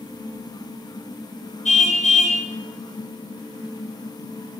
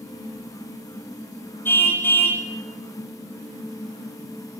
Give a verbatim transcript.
(no speech)